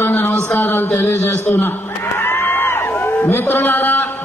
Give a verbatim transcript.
నమస్కారాలు తెలియజేస్తున్నా. మిత్రులారా,